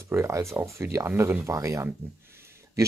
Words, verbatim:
als auch für die anderen Varianten. Wir